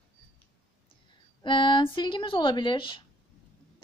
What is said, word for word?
Ee, silgimiz olabilir.